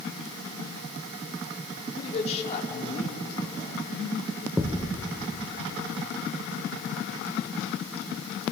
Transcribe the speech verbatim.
Good shot.